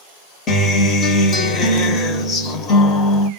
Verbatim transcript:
He is alone.